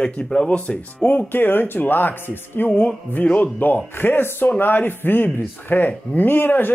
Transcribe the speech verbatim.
aqui para vocês. O queante laxis e o U virou Dó. Ressonare fibris, Ré. Mira